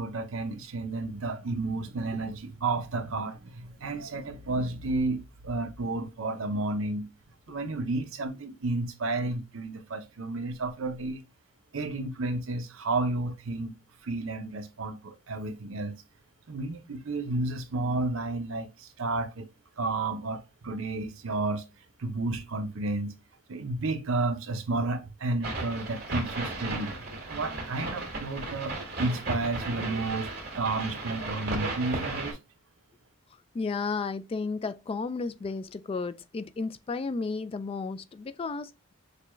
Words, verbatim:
Toyota can strengthen the emotional energy of the car and set a positive uh, tone for the morning. So when you read something inspiring during the first few minutes of your day, it influences how you think, feel, and respond to everything else. So many people use a small line like "start with calm" or "today is yours" to boost confidence. So it becomes a smaller anchor that keeps you steady. What kind of quote uh, inspires you the most? Calm, or motivation based? Yeah, I think a calmness based quotes it inspire me the most because